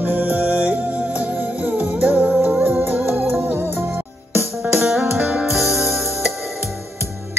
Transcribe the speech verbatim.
người đâu.